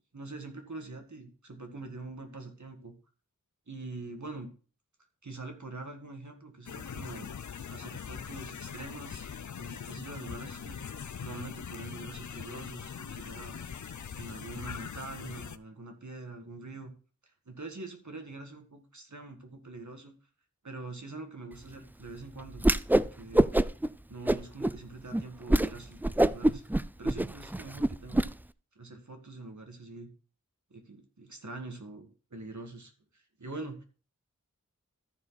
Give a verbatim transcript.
no sé, siempre curiosidad y se puede convertir en un buen pasatiempo. Y bueno, quizá le podría dar algún ejemplo que sea como hacer fotos extremas, en especial de lugares probablemente con lugares peligrosos, en alguna montaña, en alguna piedra, algún río. Entonces sí, eso podría llegar a ser un poco extremo, un poco peligroso, pero sí es algo que me gusta hacer de vez en cuando, porque no es como que siempre te da tiempo de ir a esos lugares, pero siempre es un hobby que tengo, hacer fotos en lugares así eh, que- extraños o peligrosos. Y bueno,